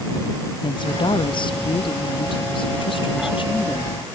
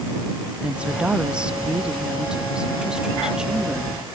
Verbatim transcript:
Then Firdaus, leading him into his anticipated chamber,